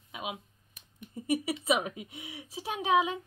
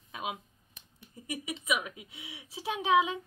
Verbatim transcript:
That one. Sorry. Sit down, darling.